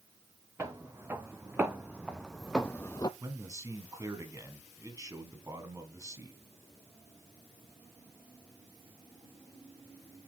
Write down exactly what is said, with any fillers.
When the scene cleared again, it showed the bottom of the sea.